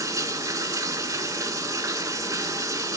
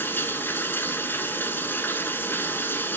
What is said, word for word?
(no speech)